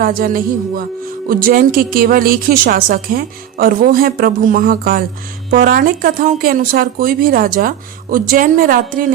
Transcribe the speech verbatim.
राजा नहीं हुआ। उज्जैन के केवल एक ही शासक हैं और वो हैं प्रभु महाकाल। पौराणिक कथाओं के अनुसार कोई भी राजा उज्जैन में रात्रि